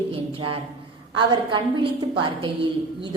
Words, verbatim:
என்றார். அவர் கண் விழித்து பார்க்கையில் இதோ